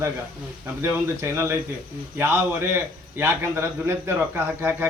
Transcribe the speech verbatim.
ನಮ್ಮದೇ ಒಂದು ಚಾನಲ್ ಐತಿ ಯಾವ ಹೊರೆ ಯಾಕಂದ್ರೆ ದುನಿಯದ ರೊಕ್ಕ ಹಾಕಿ ಹಾಕಿ